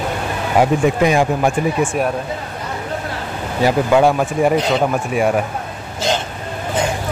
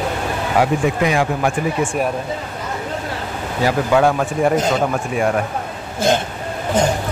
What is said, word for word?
अभी देखते हैं यहाँ पे मछली कैसे आ रहा है। यहाँ पे बड़ा मछली आ रहा है, छोटा मछली आ रहा है।